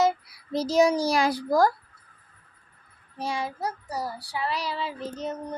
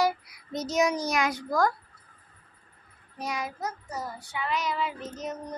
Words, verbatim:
video নিয়ে আসবো নিয়ে আসবো তো সবাই আমার ভিডিওগুলো